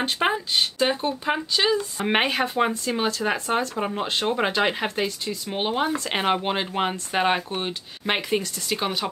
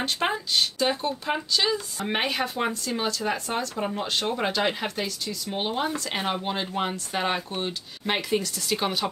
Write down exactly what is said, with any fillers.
Punch Bunch circle punches. I may have one similar to that size, but I'm not sure. But I don't have these two smaller ones, and I wanted ones that I could make things to stick on the top